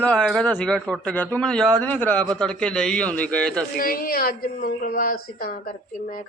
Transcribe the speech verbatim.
ਆਏਗਾ ਤਾਂ ਸੀਗਾ ਟੁੱਟ ਗਿਆ। ਤੂੰ ਮੈਨੂੰ ਯਾਦ ਨਹੀਂ ਕਰਾਇਆ, ਆਪਾਂ ਤੜਕੇ ਲਈ ਆਉਂਦੇ ਗਏ ਤਾਂ ਸੀਗੇ। ਨਹੀਂ ਅੱਜ ਮੰਗਲਵਾਰ ਸੀ ਤਾਂ ਕਰਕੇ ਮੈਂ